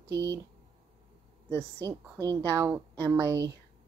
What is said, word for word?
emptied, the sink cleaned out, and my